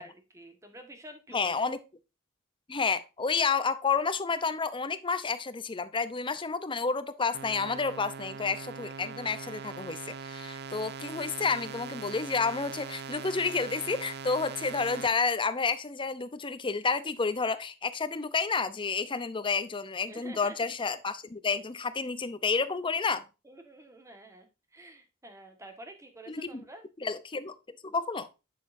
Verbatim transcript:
আরকি। তোমরা ভীষণ হ্যাঁ, ক্লোজ। অনেক হ্যাঁ, ওই আ আ করোনার সময় তো আমরা অনেক মাস একসাথে ছিলাম। প্রায় দুই মাসের মতো মানে ওরও তো ক্লাস নাই, আমাদেরও ক্লাস নাই। তো একসাথে একদম একসাথে থাকা হইছে। তো কি হইছে আমি তোমাকে বলি যে আমরা হচ্ছে লুকোচুরি খেলতেছি। তো হচ্ছে ধরো যারা আমরা একসাথে যারা লুকোচুরি খেলি তারা কি করি ধরো একসাথে লুকাই না যে এখানে লুকাই একজন, একজন দরজার সা পাশে লুকাই, একজন খাটের নিচে লুকাই এরকম করি না? হ্যাঁ, হ্যাঁ, হ্যাঁ, তারপরে কি তুমি করেছো কি তোমরা? খেল খেলো খেলছো কখনো?